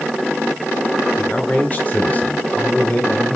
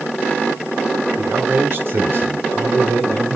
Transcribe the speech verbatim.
The outraged citizen, all of it, everything